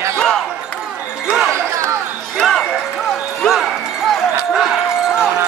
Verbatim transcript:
Go! Go! Go! Go!